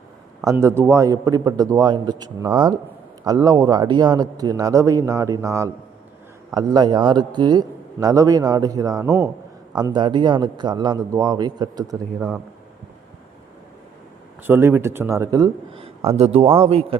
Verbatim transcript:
அந்த துவா எப்படிப்பட்ட துவா என்று சொன்னால், அல்லாஹ் ஒரு அடியானுக்கு நலவை நாடினால், அல்லாஹ் யாருக்கு நலவை நாடுகிறானோ அந்த அடியானுக்கு அல்லாஹ் அந்த துவாவை கற்றுத்தருகிறான். சொல்லிவிட்டு சொன்னார்கள், அந்த துவாவை